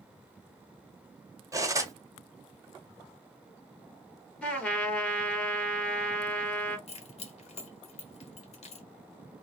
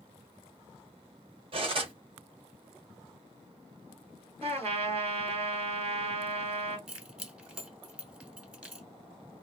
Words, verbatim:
(no speech)